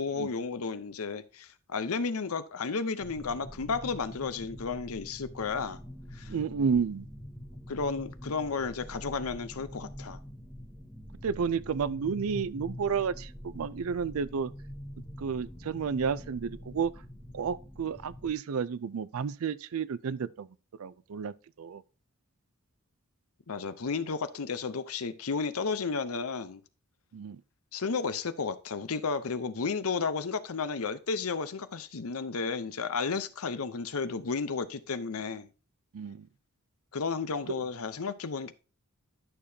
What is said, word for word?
음. 용어도 인제 알루미늄과 알루미늄인가 아마 금박으로 만들어진 그런 게 있을 거야. 음음. 그런 그런 걸 이제 가져가면은 좋을 것 같아. 그때 보니까 막 눈이 눈보라가 치고 막 이러는데도 그 젊은 여학생들이 그거 꼭 그 안고 있어 가지고 뭐 밤새 추위를 견뎠다고 그러더라고, 놀랍게도. 맞아. 무인도 같은 데서도 혹시 기온이 떨어지면은 음. 쓸모가 있을 것 같아. 우리가 그리고 무인도라고 생각하면은 열대 지역을 생각할 수도 있는데 인제 알래스카 이런 근처에도 무인도가 있기 때문에 음. 그런 그 환경도 잘 생각해 보는 게